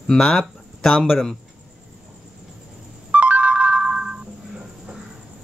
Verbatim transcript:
Map Tambaram.